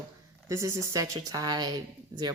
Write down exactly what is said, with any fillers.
This is a Cetrotide zero